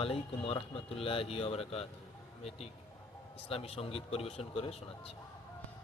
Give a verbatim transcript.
আলাইকুম ওয়া রাহমাতুল্লাহি ওয়া বারাকাতুহু। মেয়েটি ইসলামী সঙ্গীত পরিবেশন করে শোনাচ্ছে।